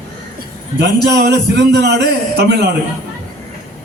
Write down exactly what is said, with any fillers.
கஞ்சாவில் சிறந்த நாடு தமிழ்நாடு.